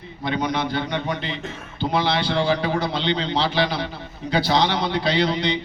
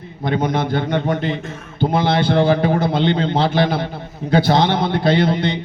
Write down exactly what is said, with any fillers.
మరి మొన్న జరిగినటువంటి తుమ్మల నాగేశ్వరరావు అంటే కూడా మళ్ళీ మేము మాట్లాడినాం, ఇంకా చాలా మందికి అయ్యేది ఉంది.